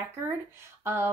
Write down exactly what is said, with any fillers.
record of